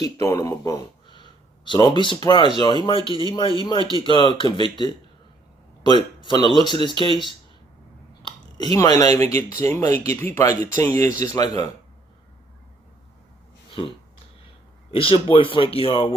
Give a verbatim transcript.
Keep throwing him a bone. So don't be surprised, y'all. He might get he might he might get uh, convicted, but from the looks of this case, he might not even get. He might get. He probably get ten years, just like her. Hmm. It's your boy Frankie Hardwood.